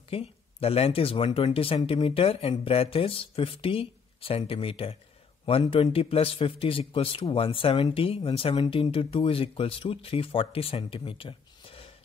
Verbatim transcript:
Okay, the length is one hundred twenty centimeter and breadth is fifty centimeter. one hundred twenty plus fifty is equals to one hundred seventy. one hundred seventy into two is equals to three hundred forty centimeter.